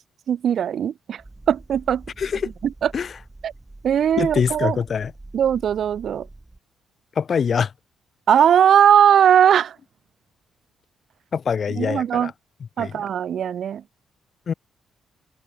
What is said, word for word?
好き嫌いなんていうのかな。ええ、わ言っていいですか、からん。答え。どうぞどうぞ。パパイヤ。ああ。パパが嫌なるほど。やから、パパイヤ。パパ嫌ね。うん。